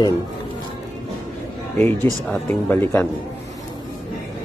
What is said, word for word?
Ages ating balikan.